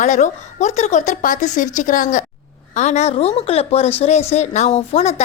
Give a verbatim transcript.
மலரும் ஒருத்தருக்கு ஒருத்தர் பார்த்து சிரிச்சுக்கிறாங்க. ஆனால் ரூமுக்குள்ளே போகிற சுரேஷ், நான் உன் ஃபோனை